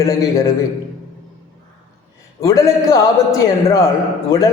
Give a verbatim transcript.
விளங்குகிறது. உடலுக்கு ஆபத்து என்றால் உடல்